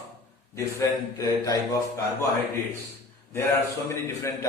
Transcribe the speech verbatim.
different uh, type of carbohydrates. There are so many different